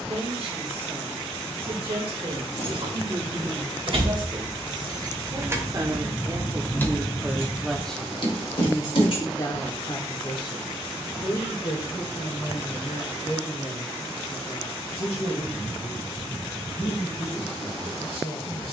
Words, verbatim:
Francesca suggested it needed to be adjusted. Forty-seven vocal units per reflection in the sixty dollar proposition. Maybe they're putting the money and not building it in each of the. Which way did you do it? He didn't do it. I saw it.